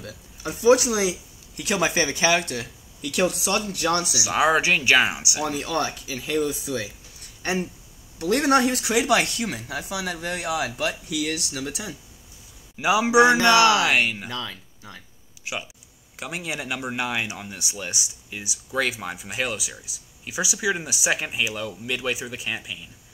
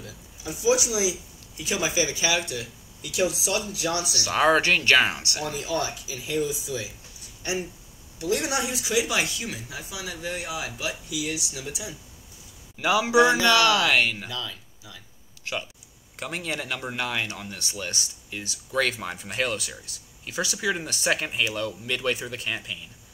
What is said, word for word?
Unfortunately, he killed my favorite character. He killed Sergeant Johnson. Sergeant Johnson. On the Ark in Halo three. And believe it or not, he was created by a human. I find that very odd, but he is number ten. Number nine. Nine. Nine. Nine. Shut up. Coming in at number nine on this list is Gravemind from the Halo series. He first appeared in the second Halo midway through the campaign.